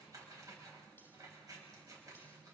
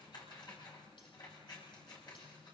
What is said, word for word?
(no speech)